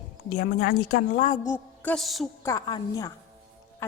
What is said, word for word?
Dia menyanyikan lagu kesukaannya.